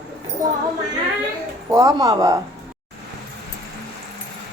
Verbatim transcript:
போமாவா?